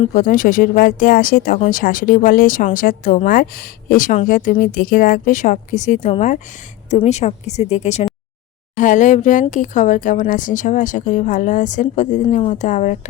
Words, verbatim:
প্রথম শ্বশুর বাড়িতে আসে তখন শাশুড়ি বলে সংসার তোমার, এই সংসার তুমি দেখে রাখবে, সব কিছুই তোমার, তুমি সব কিছু দেখে শুনে। হ্যালো এভরিওয়ান, কি খবর, কেমন আছেন সবাই? আশা করি ভালো আছেন। প্রতিদিনের মতো আবার একটা